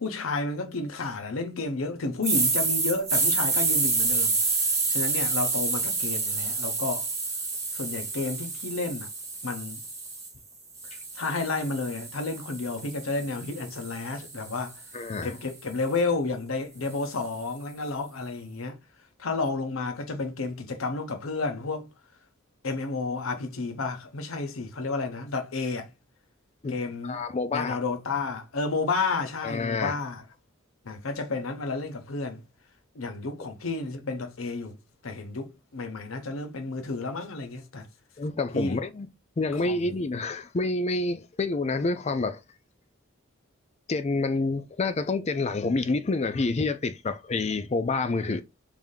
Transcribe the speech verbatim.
ผู้ชายมันก็กินขาดเล่นเกมเยอะถึงผู้หญิงจะมีเยอะแต่ผู้ชายก็ยืนหนึ่งเหมือนเดิมฉะนั้นเนี่ยเราโตมากับเกมอยู่แล้วแล้วก็ส่วนใหญ่เกมที่พี่เล่นอ่ะมันถ้าให้ไล่มาเลยถ้าเล่นคนเดียวพี่ก็จะเล่นแนว hit and slash แบบว่าเก็บเก็บเก็บเลเวลอย่างเดโบสองแล้วก็ล็อกอะไรอย่างเงี้ยถ้าลองลงมาก็จะเป็นเกมกิจกรรมร่วมกับเพื่อนพวก เอ็ม เอ็ม โอ อาร์ พี จี ป่ะไม่ใช่สิเขาเรียกว่าอะไรนะ .A อ่ะเกมโมบ้าโดต้าเออโมบ้าใช่โมบ้าอ่ะก็จะเป็นนั้นเวลาเล่นกับเพื่อนอย่างยุคของพี่จะเป็น .A อยู่แต่เห็นยุคใหม่ๆน่าจะเริ่มเป็นมือถือแล้วมั้งอะไรเงี้ยแต่แต่ผมไม่ยังไม่นี่นะไม่ไม่ไม่รู้นะด้วยความแบบเจนมันน่าจะต้องเจนหลังผมอีกนิดนึงอ่ะพี่ที่จะติดแบบไอ้โมบ้ามือถือ